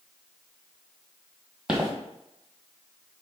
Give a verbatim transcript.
(no speech)